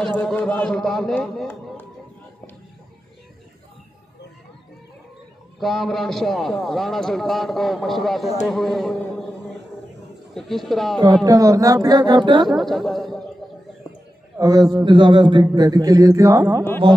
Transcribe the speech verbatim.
देखो राणा सुल्तान ने कामरान शाह राणा सुल्तान को मशवरा देते हुए कि किस तरह कैप्टन और कैप्टन अगर बैटिंग के लिए थे आप